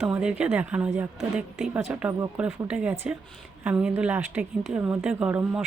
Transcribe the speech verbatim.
তোমাদেরকে দেখানো যাক। তো দেখতেই পাচ্ছ টকবক করে ফুটে গেছে। আমি কিন্তু লাস্টে কিন্তু এর মধ্যে গরম মশলা